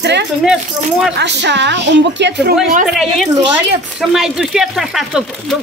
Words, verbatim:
Mulțumesc frumos! Așa, un buchet frumos, extraieți și că mai duceți așa să